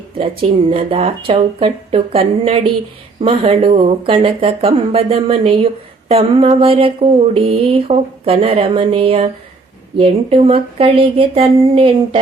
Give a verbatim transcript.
ಚಿನ್ನದ ಚೌಕಟ್ಟು ಕನ್ನಡಿ ಮಹಳು ಕನಕ ಕಂಬದ ಮನೆಯು ತಮ್ಮವರ ಕೂಡಿ ಹೊಕ್ಕನರ ಮನೆಯ ಎಂಟು ಮಕ್ಕಳಿಗೆ ತನ್ನೆಂಟ